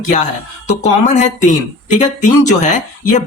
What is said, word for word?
क्या है? तो कॉमन है तीन, ठीक है। तीन जो है ये